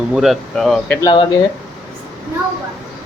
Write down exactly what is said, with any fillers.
મુહૂર્ત કેટલા વાગે છે? નવ વાગે.